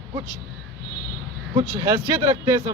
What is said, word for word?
कुछ कुछ हैसियत रखते हैं